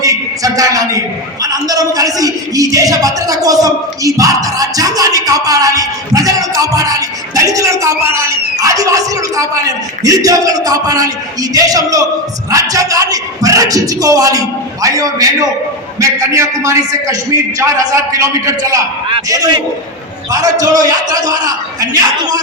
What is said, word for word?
చట్టాన్ని మనందరం కలిసి ఈ దేశ భద్రత కోసం ఈ భారత రాజ్యాంగాన్ని కాపాడాలి, ప్రజలను కాపాడాలి, దళితులను కాపాడాలి, ఆదివాసీలను కాపాడాలి, నిరుద్యోగులను కాపాడాలి, ఈ దేశంలో రాజ్యాంగాన్ని పరిరక్షించుకోవాలి. भाइयों बहनों, मैं कन्याकुमारी से कश्मीर चार हजार किलोमीटर चला. भारत जोड़ो यात्रा द्वारा कन्याकुमारी